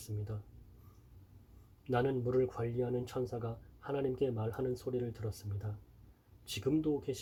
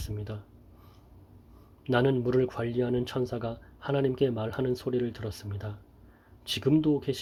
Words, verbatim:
있습니다. 나는 물을 관리하는 천사가 하나님께 말하는 소리를 들었습니다. 지금도 계시